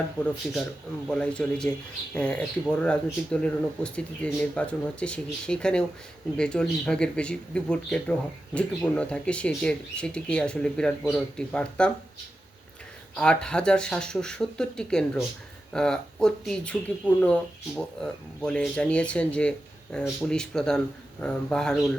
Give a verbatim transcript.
বড় ফিগার বলাই চলে যে একটি বড় রাজনৈতিক দলের অনুপস্থিতিতে নির্বাচন হচ্ছে, সেইখানেও চল্লিশ ভাগের বেশি ভোট কেন্দ্র ঝুঁকিপূর্ণ থাকে, সেইটার সেটিকেই আসলে বিরাট বড় একটি বার্তা। আট হাজার সাতশো সত্তরটি কেন্দ্র অতি ঝুঁকিপূর্ণ বলে জানিয়েছেন যে পুলিশ প্রধান বাহারুল